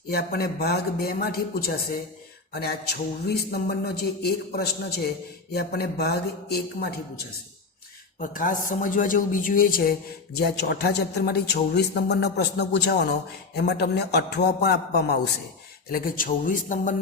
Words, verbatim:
એ આપણને ભાગ બેમાંથી પૂછાશે અને આ છવ્વીસ નંબરનો જે એક પ્રશ્ન છે એ આપણને ભાગ એકમાંથી પૂછાશે. પણ ખાસ સમજવા જેવું બીજું એ છે જે આ ચોથા ચેપ્ટરમાંથી છવ્વીસ નંબરનો પ્રશ્ન પૂછાવાનો એમાં તમને અઠવા પણ આપવામાં આવશે. એટલે કે છવ્વીસ નંબર